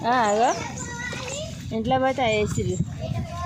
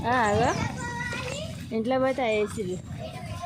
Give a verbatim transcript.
ఇంట్లో పోతే వేసిర్రు